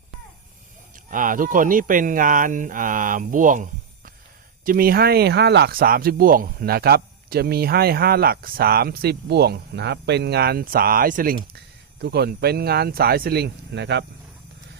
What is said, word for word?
อ่าทุกคนนี่เป็นงานอ่าบ่วงจะมีให้ห้าหลักสามสิบบ่วงนะครับจะมีให้ห้าหลักสามสิบบ่วงนะครับเป็นงานสายสลิงทุกคนเป็นงานสายสลิงนะครับ